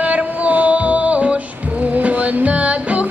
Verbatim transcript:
Мошку на дух